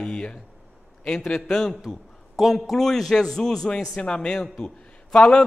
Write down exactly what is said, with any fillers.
saía. Entretanto, conclui Jesus o ensinamento, falando